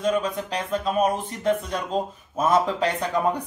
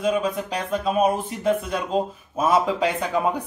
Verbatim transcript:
हजार रुपए से पैसा कमा और उसी दस हजार को वहां पे पैसा कमा